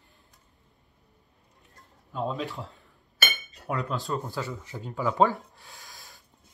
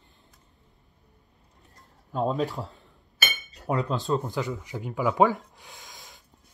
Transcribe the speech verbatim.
Alors on va mettre, je prends le pinceau comme ça je n'abîme pas la poêle.